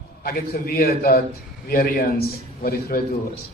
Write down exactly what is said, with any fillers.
Ek het geweet dat weer eens wat die groot doel is.